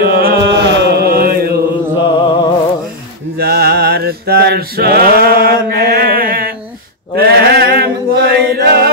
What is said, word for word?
যার তার সনে প্রেম কইরা